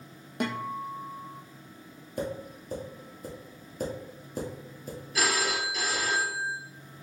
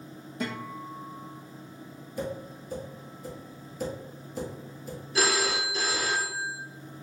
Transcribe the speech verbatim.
(no speech)